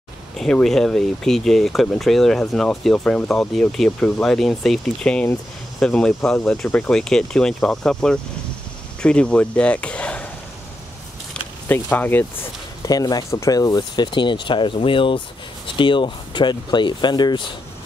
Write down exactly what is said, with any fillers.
Here we have a P J equipment trailer. It has an all steel frame with all D O T approved lighting, safety chains, seven way plug, electric breakaway kit, two inch ball coupler, treated wood deck, stake pockets, tandem axle trailer with fifteen inch tires and wheels, steel tread plate fenders,